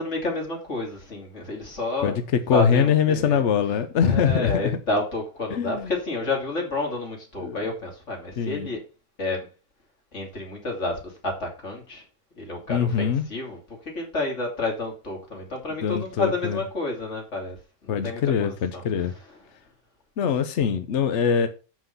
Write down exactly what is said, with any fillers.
meio que a mesma coisa, assim. Ele só Pode que correndo e arremessando a bola, né? É, ele dá o toco quando dá. Porque assim, eu já vi o LeBron dando muito toco. Aí eu penso, ué, mas se Sim. ele é, entre muitas aspas, atacante, ele é o cara uhum. ofensivo, por que, que ele tá aí atrás dando toco também? Então pra mim dando todo mundo faz a mesma é. coisa, né, parece. Não pode crer, pode crer. Não, assim, não, é,